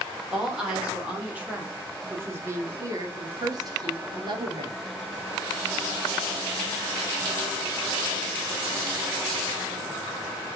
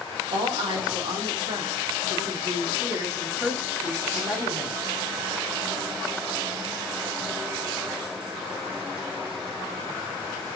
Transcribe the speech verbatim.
All eyes were on the trust to subdue theaters in First Street and Leavenworth.